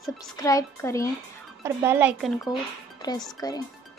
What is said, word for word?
Subscribe करें और bell icon को प्रेस करें।